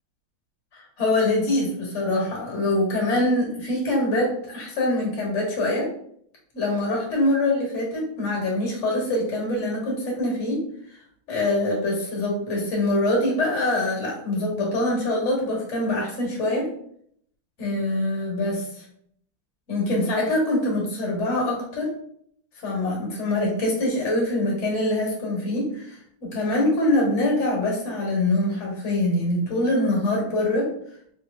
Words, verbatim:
هو لذيذ بصراحة، وكمان في كامبات أحسن من كامبات شوية. لما رحت المرة اللي فاتت ما عجبنيش خالص الكامب اللي أنا كنت ساكنة فيه. آه بس زب... بس المرة دي بقى لا، مظبطاها إن شاء الله تبقى في كامب أحسن شوية. آه بس يمكن ساعتها كنت متسربعة أكتر، فما, فما ركزتش قوي في المكان اللي هسكن فيه. وكمان كنا بنرجع بس على النوم حرفيا، يعني طول النهار بره.